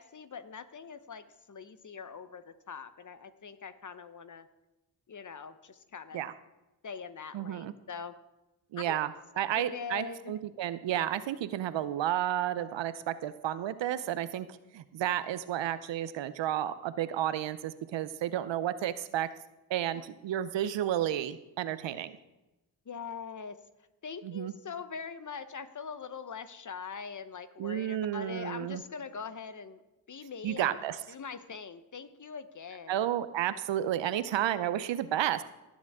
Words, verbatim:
See, but nothing is, like, sleazy or over the top, and I I think I kinda wanna, you know, just kinda Yeah. stay in that lane, Mhm. so I Yeah, guess I I I today think you can yeah, I think you can have a lot of unexpected fun with this, and I think that is what actually is gonna draw a big audience is because they don't know what to expect, and you're visually entertaining. Yes. Thank you Mhm. so very much. I feel a little less shy and, like, worried about it. I'm Mm. just gonna go ahead and be You me got and this. do my thing. Thank you again. Oh, absolutely, anytime, I wish you the best.